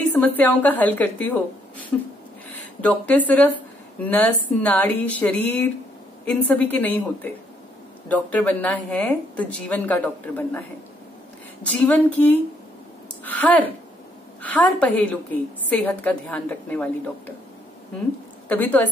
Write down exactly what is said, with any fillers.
समस्याओं का हल करती हो। डॉक्टर सिर्फ नस, नाड़ी, शरीर इन सभी के नहीं होते। डॉक्टर बनना है तो जीवन का डॉक्टर बनना है। जीवन की हर हर पहेलू की सेहत का ध्यान रखने वाली डॉक्टर। हम्म तभी तो